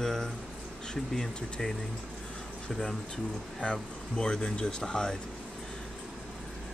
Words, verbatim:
Uh, should be entertaining for them to have more than just a hide.